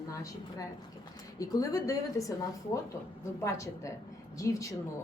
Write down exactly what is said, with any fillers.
наші предки. І коли ви дивитеся на фото, ви бачите дівчину